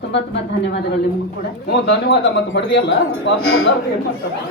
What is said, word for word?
ತುಂಬಾ ತುಂಬಾ ಧನ್ಯವಾದಗಳು ನಿಮಗೂ ಕೂಡ. ಧನ್ಯವಾದ. ಮತ್ತೆ ಹೊಡೆದಿಯಲ್ಲ